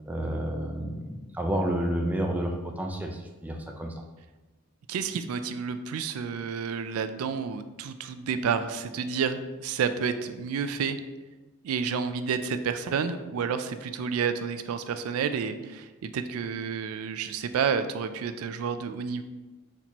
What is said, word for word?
heu, avoir le le meilleur de leur potentiel, si je peux dire ça comme ça. Qu'est-ce qui te motive le plus, heu, là-dedans au tout, tout départ? C'est te dire: «Ça peut être mieux fait et j'ai envie d'être cette personne» ou alors c'est plutôt lié à ton expérience personnelle et et peut-être que, je sais pas, heu, tu aurais pu être joueur de haut niveau?